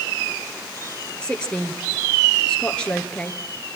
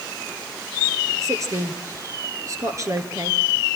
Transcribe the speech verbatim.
sixteen. Scotch loaf cake.